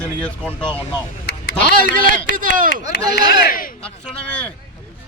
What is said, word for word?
తెలియజేసుకుంటూ ఉన్నాం. తక్షణమే